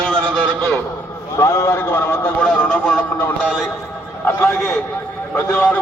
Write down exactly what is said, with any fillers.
వరకు స్వామివారికి మనమంతా కూడా రుణపడకుండా ఉండాలి. అట్లాగే ప్రతి వారు